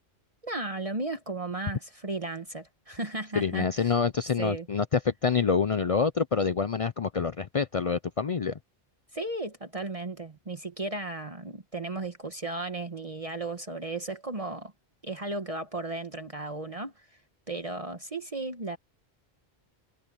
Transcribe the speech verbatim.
No, lo mío es como más freelancer. Freelancer no, entonces no, Sí, no te afecta ni lo uno ni lo otro, pero de igual manera es como que lo respetas, lo de tu familia. sí, totalmente. Ni siquiera tenemos discusiones ni diálogos sobre eso. Es como, es algo que va por dentro en cada uno. Pero sí, sí,